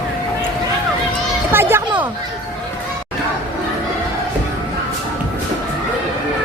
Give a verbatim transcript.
Ipadyak mo.